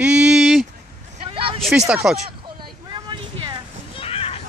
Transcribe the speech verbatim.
I... Świstak, chodź.